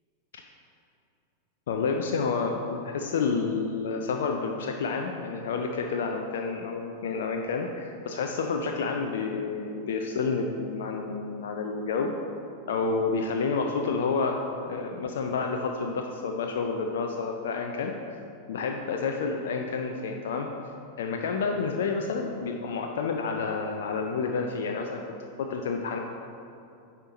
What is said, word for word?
والله بصي، هو بحس السفر ب- بشكل عام، يعني هقول لك كده كده على مكان او اتنين او ايا كان. بس بحس السفر بشكل عام بي بيفصلني عن عن الجو، او بيخليني مبسوط. اللي هو آه، مثلا بعد فترة ضغط، سواء بقى شغل دراسة بتاع ايا كان، بحب اسافر ايا كان فين. تمام. المكان بقى بالنسبة لي مثلا بيبقى معتمد على على المود اللي انا فيه. يعني مثلا كنت في فترة امتحانات.